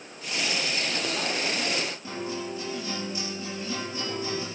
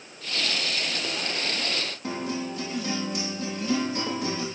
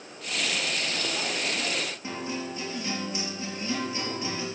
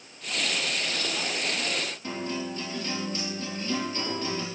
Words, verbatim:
(no speech)